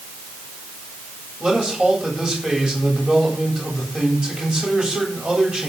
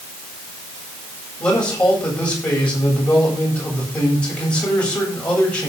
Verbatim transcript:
Let us halt at this phase in the development of the thing to consider certain other changes